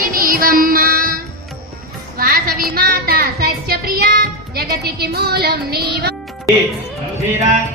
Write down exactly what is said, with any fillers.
నీవమ్మా వాసవి మాత సత్యప్రియ జగతికి మూలం నీవ